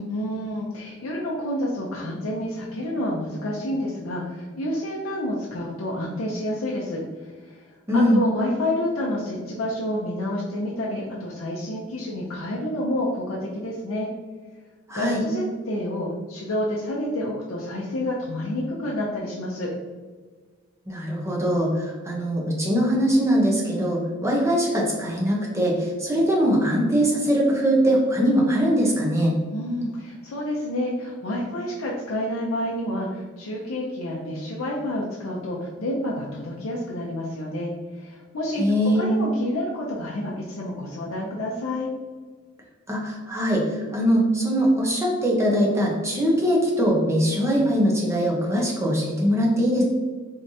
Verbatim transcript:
うーん、夜の混雑を完全に避けるのは難しいんですが、有線 ラン を使うと安定しやすいです。あと、うん。Wi-Fi ルーターの設置場所を見直してみたり、あと最新機種に変えるのも効果的ですね。画はい。質設定を手動で下げておくと再生が止まりにくくなったりします。なるほど。あの、うちの話なんですけど、Wi-Fi しか使えなくて、それでも安定させる工夫って他にもあるんですかね？うん、そうですね。Wi-Fi しか使えない場合には、中継機やメッシュ Wi-Fi を使うと電波が届きやすくなりますよね。もしへえ。他にも気になることがあれば、いつでもご相談ください。あ、はい。あの、そのおっしゃっていただいた中継機とメッシュ Wi-Fi の違いを詳しく教えてもらっていいです